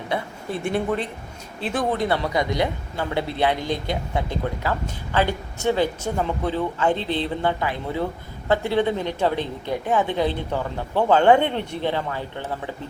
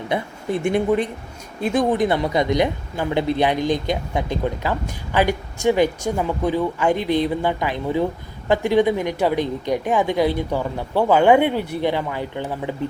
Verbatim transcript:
ഉണ്ട്. അപ്പോൾ ഇതിനും കൂടി ഇതുകൂടി നമുക്കതിൽ നമ്മുടെ ബിരിയാണിയിലേക്ക് തട്ടിക്കൊടുക്കാം. അടിച്ച് വെച്ച് നമുക്കൊരു അരി വേവുന്ന ടൈം ഒരു പത്തിരുപത് മിനിറ്റ് അവിടെ ഇരിക്കട്ടെ. അത് കഴിഞ്ഞ് തുറന്നപ്പോൾ വളരെ രുചികരമായിട്ടുള്ള നമ്മുടെ